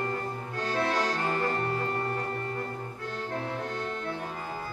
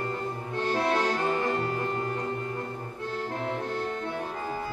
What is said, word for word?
(no speech)